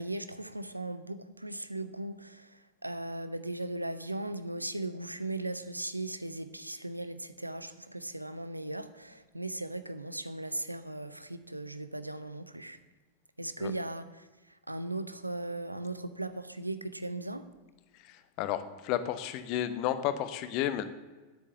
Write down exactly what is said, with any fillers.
Je trouve qu'on sent beaucoup plus le goût euh, déjà de la viande, mais aussi le goût fumé de la saucisse, les épices, le miel, et cetera. Je trouve que c'est vraiment meilleur. Mais c'est vrai que bon, si on me la sert euh, frite, euh, je vais pas dire non non plus. Est-ce qu'il y a un autre, euh, un autre plat portugais que tu aimes bien? Alors, plat portugais, non pas portugais, mais